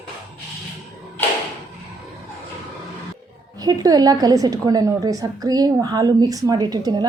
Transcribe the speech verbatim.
ಹಿಟ್ಟು ಎಲ್ಲ ಕಲಿಸಿಟ್ಕೊಂಡೆ ನೋಡಿರಿ. ಸಕ್ಕರೆ ಹಾಲು ಮಿಕ್ಸ್ ಮಾಡಿ ಇಟ್ಟಿರ್ತೀನಲ್ಲ